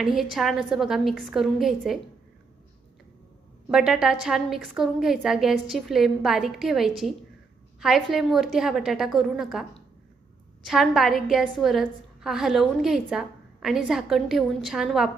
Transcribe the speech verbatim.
आणि हे छान असं बघा मिक्स करून घ्यायचं आहे. बटाटा छान मिक्स करून घ्यायचा. गॅसची फ्लेम बारीक ठेवायची. हाय फ्लेमवरती हा बटाटा करू नका. छान बारीक गॅसवरच हा हलवून घ्यायचा आणि झाकण ठेवून छान वाफ